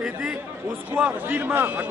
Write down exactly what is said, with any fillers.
C'était au square Villemain.